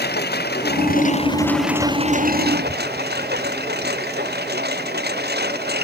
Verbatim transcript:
(no speech)